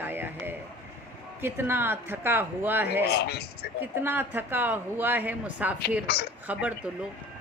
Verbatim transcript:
आया है। कितना थका हुआ है, कितना थका हुआ है मुसाफिर, खबर तो लो।